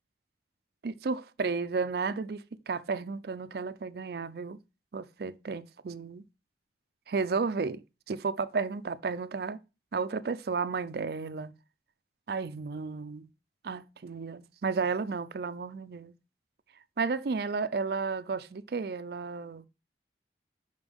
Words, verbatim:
De surpresa, nada de ficar perguntando o que ela quer ganhar, viu? Você tem que resolver. Se for para perguntar, perguntar a outra pessoa, a mãe dela, a irmã, a tia. Mas a ela não, pelo amor de Deus. Mas assim, ela, ela gosta de quê? Ela